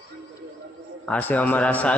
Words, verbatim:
આ છે અમારા